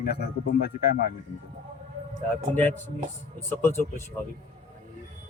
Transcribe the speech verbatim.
कुटुंबाची काय मागणी तुमची? गुन्ह्याची सखोल चौकशी व्हावी आणि